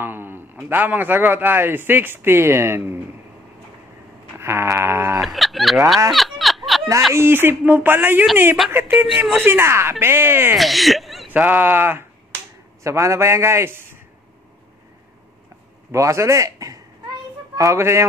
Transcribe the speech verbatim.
Ang tamang sagot ay sixteen. Ah, di ba? Naisip mo pala yun eh. Bakit hindi mo sinabi? So, so paano ba yan guys? Bukas ulit. O, gusto niyo